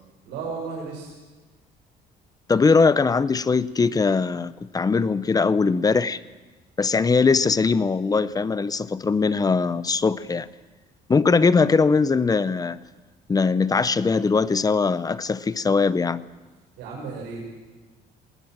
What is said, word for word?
لا والله لسه. طب ايه رأيك؟ انا عندي شوية كيكة كنت عاملهم كده اول امبارح، بس يعني هي لسه سليمة والله، فاهم؟ انا لسه فطران منها الصبح يعني. ممكن اجيبها كده وننزل ن... ن... نتعشى بيها دلوقتي سوا، اكسب فيك ثواب يعني. يا عم يا ريت.